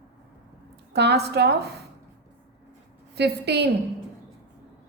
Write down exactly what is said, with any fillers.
Cast of fifteen